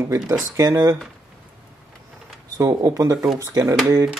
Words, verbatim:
with the scanner. So open the top scanner lid